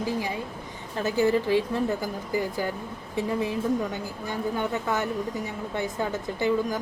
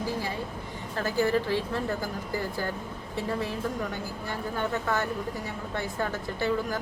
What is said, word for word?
Pending ആയി. ഇടയ്ക്ക് ഒരു ട്രീറ്റ്മെൻറ്റൊക്കെ നിർത്തി വെച്ചായിരുന്നു. പിന്നെ വീണ്ടും തുടങ്ങി. ഞാൻ ചെന്ന് അവരുടെ കാല് പിടിച്ച് ഞങ്ങൾ പൈസ അടച്ചിട്ട് ഇവിടെ നിന്ന്